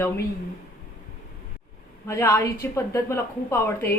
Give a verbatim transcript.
मी माझ्या आईची पद्धत मला खूप आवडते.